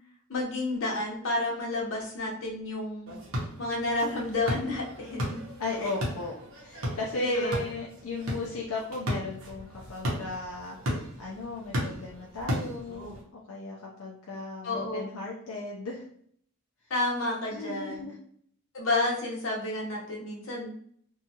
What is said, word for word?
maging daan para malabas natin yung mga nararamdaman natin. Ay, opo. Kasi yung musika po, meron po kapag uh, ano, may problema tayo, o kaya kapag uh, broken-hearted. Tama ka dyan. Diba, sinasabi nga natin minsan,